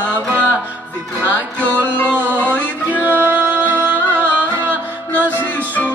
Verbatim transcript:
Διπλά κι ολόιδια να ζήσουν.